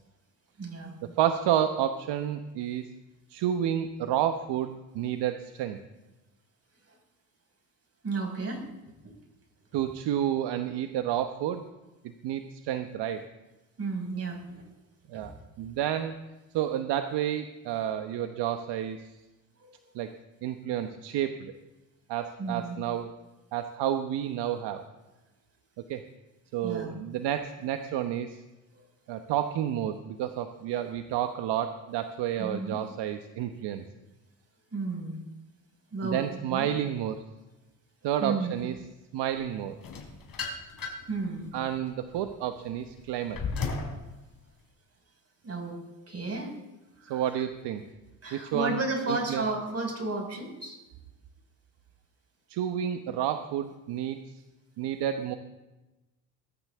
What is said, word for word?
Yeah. The first o- option is chewing raw food needed strength. Okay. To chew and eat a raw food, it needs strength, right? Mm, yeah. Yeah. Then, so in that way, uh, your jaw size, like influenced, shaped as as Mm, now as how we now have. Okay. So yeah. the next next one is uh, talking more because of we are we talk a lot. That's why our jaw Mm, size influenced. mm. Then Okay. smiling more. Third option Mm, is smiling more, mm. and the fourth option is climate. Okay. So what do you think? Which What one were the first influence? op- first two options? Chewing raw food needs needed more.